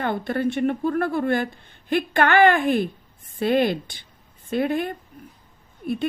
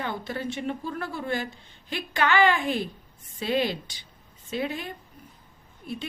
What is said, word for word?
अवतरण चिन्ह पूर्ण करूयात. हे काय आहे? सेट. सेट हे इथे